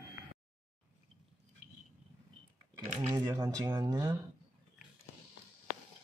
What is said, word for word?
Oke, ini dia kancingannya.